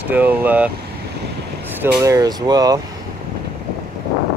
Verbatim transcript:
Still, uh, still there as well.